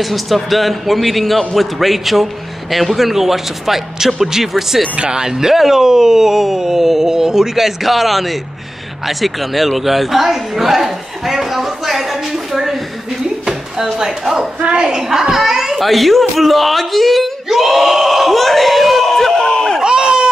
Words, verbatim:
Some stuff done. We're meeting up with Rachel and we're gonna go watch the fight. Triple G versus Canelo. Who do you guys got on it? I say Canelo, guys. Hi, you guys. I, I was like, I thought you started visiting. I was like, oh, hi, hi. Are you vlogging? Yo! What are you doing?